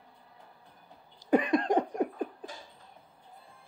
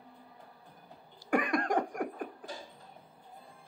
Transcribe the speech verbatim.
(no speech)